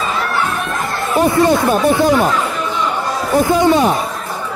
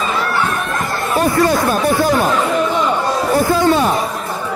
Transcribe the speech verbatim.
报销了是吧？报销了吗？报销了吗？